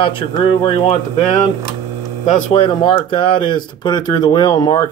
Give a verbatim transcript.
Out your groove where you want it to bend. Best way to mark that is to put it through the wheel and mark